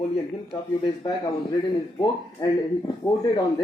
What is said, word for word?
Napoleon Hill. A few days back I was reading his book and he quoted on this.